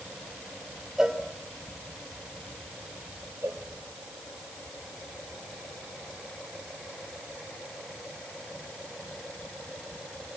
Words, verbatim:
(no speech)